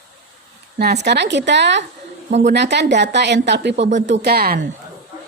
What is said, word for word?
Nah, sekarang kita menggunakan data entalpi pembentukan.